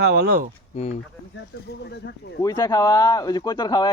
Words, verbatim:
বলো কুইচা খাওয়া ওই যে কৈতর খাওয়া